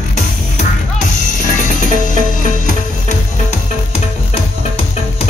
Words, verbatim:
(no speech)